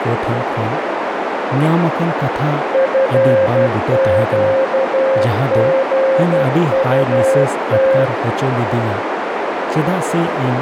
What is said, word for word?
ᱠᱚ ᱴᱷᱮᱱ ᱠᱷᱚᱱ ᱧᱟᱢ ᱟᱠᱟᱱ ᱠᱟᱛᱷᱟ ᱟᱹᱰᱤ ᱵᱟᱝ ᱵᱩᱴᱟᱹ ᱛᱟᱦᱮᱸ ᱠᱟᱱᱟ, ᱡᱟᱦᱟᱸ ᱫᱚ ᱤᱧ ᱟᱹᱰᱤ ᱦᱟᱭ ᱱᱤᱥᱥᱟᱹᱥ ᱟᱴᱠᱟᱨ ᱦᱚᱪᱚ ᱞᱤᱫᱤᱧᱟ ᱪᱮᱫᱟᱜ ᱥᱮ ᱤᱧ